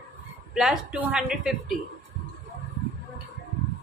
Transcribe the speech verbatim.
plus two hundred fifty.